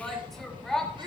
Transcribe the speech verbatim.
like to wrap